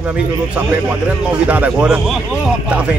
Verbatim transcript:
Meu amigo Doutor Sapé com a grande novidade agora, tá vendo?